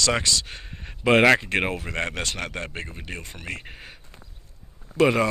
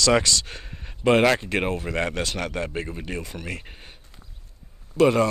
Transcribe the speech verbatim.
sucks, but I could get over that. That's not that big of a deal for me. But, um,